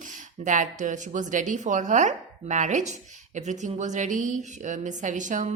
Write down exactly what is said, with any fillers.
that uh, she was ready for her marriage. Everything was ready. Uh, Miss Havisham